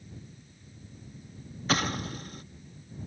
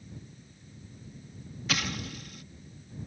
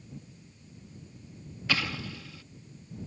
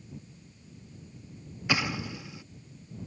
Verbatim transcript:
(no speech)